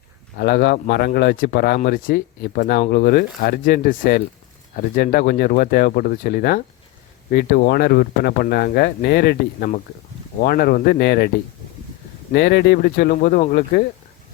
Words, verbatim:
அழகாக மரங்களை வச்சு பராமரித்து இப்போ தான் அவங்களுக்கு ஒரு அர்ஜென்ட்டு சேல், அர்ஜெண்ட்டாக கொஞ்சம் ரூபா தேவைப்படுது சொல்லி தான் வீட்டு ஓனர் விற்பனை பண்ணாங்க. நேரடி, நமக்கு ஓனர் வந்து நேரடி நேரடி இப்படி சொல்லும்போது உங்களுக்கு